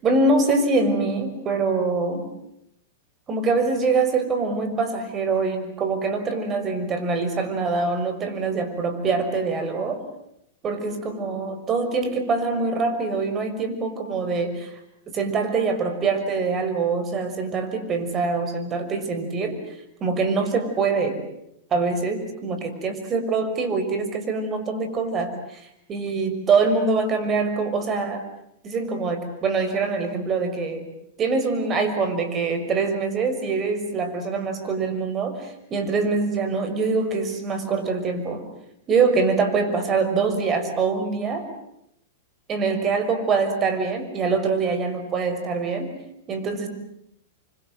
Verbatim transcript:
Bueno, no sé si en mí, pero como que a veces llega a ser como muy pasajero y como que no terminas de internalizar nada o no terminas de apropiarte de algo, porque es como todo tiene que pasar muy rápido y no hay tiempo como de sentarte y apropiarte de algo, o sea, sentarte y pensar o sentarte y sentir, como que no se puede. A veces como que tienes que ser productivo y tienes que hacer un montón de cosas y todo el mundo va a cambiar, como, o sea... Dicen como, de que- bueno, dijeron el ejemplo de que tienes un iPhone de que tres meses y eres la persona más cool del mundo y en tres meses ya no. Yo digo que es más corto el tiempo. Yo digo que neta puede pasar dos días o un día en el que algo pueda estar bien y al otro día ya no puede estar bien. Y entonces